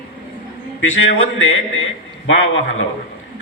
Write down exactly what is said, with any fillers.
ವಿಷಯ ಒಂದೇ, ಭಾವ ಹಲವು.